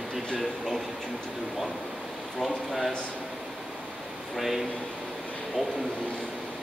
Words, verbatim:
did the longitudinal one. Front pass, frame, open roof,